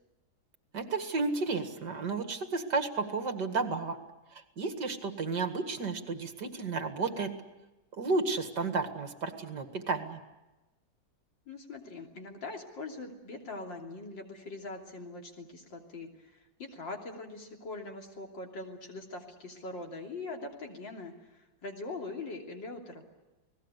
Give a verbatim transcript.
Это все интересно. Но вот что ты скажешь по поводу добавок? Есть ли что-то необычное, что действительно работает лучше стандартного спортивного питания? Ну смотри, иногда используют бета-аланин для буферизации молочной кислоты, нитраты вроде свекольного сока для лучшей доставки кислорода и адаптогены, радиолу или элеутерол.